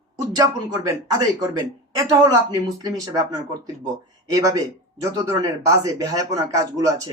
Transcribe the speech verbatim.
উদযাপন করবেন, আদায় করবেন। এটা হলো আপনি মুসলিম হিসেবে আপনার কর্তব্য। এইভাবে যত ধরনের বাজে বেহায়াপনা কাজগুলো আছে